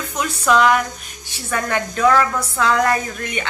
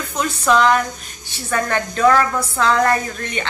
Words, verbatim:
Beautiful soul. She's an adorable soul. I really